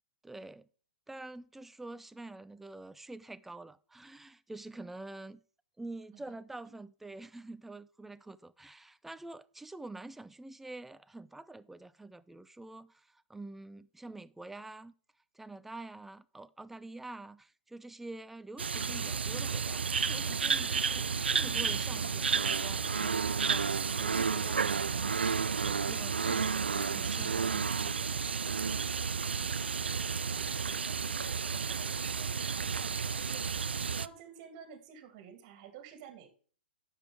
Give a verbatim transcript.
对，但就是说西班牙的那个税太高了，就是可能你赚了大部分对，他会会被他扣走。但是说其实我蛮想去那些很发达的国家看看，比如说，嗯，像美国呀、加拿大呀、澳澳大利亚，就这些留学生比较多的国家。但是我想问你就是这么多人上学，比如说美国啊、加拿大呀，这些地方去的话，你是觉得你自己高精尖端的技术和人才还都是在美